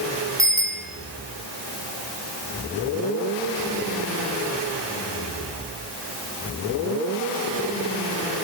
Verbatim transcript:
(no speech)